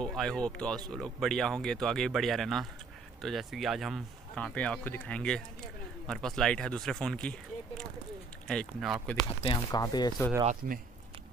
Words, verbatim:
I hope तो आप लोग बढ़िया होंगे, तो आगे भी बढ़िया रहना। तो जैसे कि आज हम कहाँ पे आपको दिखाएंगे, हमारे पास लाइट है दूसरे फ़ोन की, एक मिनट आपको दिखाते हैं हम कहाँ पे। ऐसे रात में